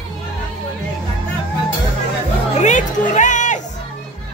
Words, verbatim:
Great courage!